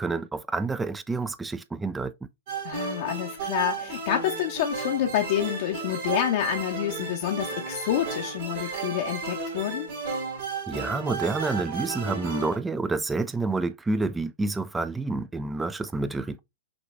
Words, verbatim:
können auf andere Entstehungsgeschichten hindeuten. Ah, alles klar. Gab es denn schon Funde, bei denen durch moderne Analysen besonders exotische Moleküle entdeckt wurden? Ja, moderne Analysen haben neue oder seltene Moleküle wie Isofalin in Murchison-Meteoriten